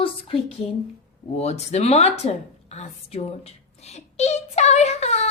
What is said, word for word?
Squeaking. What's the matter? asked George. It's our house.